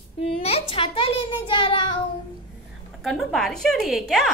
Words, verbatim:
मैं छाता लेने जा रहा हूँ। कन्नू बारिश हो रही है क्या?